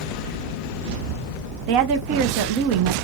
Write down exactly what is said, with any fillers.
They had their fears that Louis might